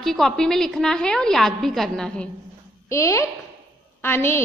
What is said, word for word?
की कॉपी में लिखना है और याद भी करना है। एक अनेक।